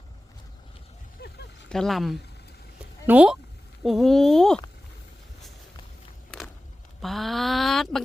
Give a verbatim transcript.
กระหล่ำหนูโอ้โหปาด